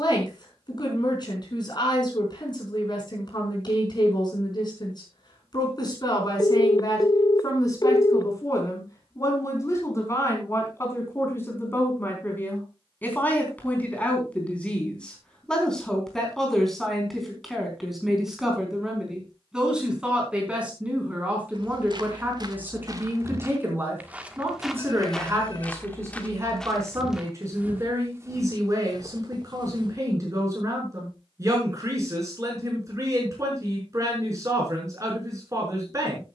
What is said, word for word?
At length, the good merchant, whose eyes were pensively resting upon the gay tables in the distance, broke the spell by saying that, from the spectacle before them, one would little divine what other quarters of the boat might reveal. If I have pointed out the disease, let us hope that other scientific characters may discover the remedy. Those who thought they best knew her often wondered what happiness such a being could take in life, not considering the happiness which is to be had by some natures in the very easy way of simply causing pain to those around them. Young Croesus lent him three and twenty brand new sovereigns out of his father's bank.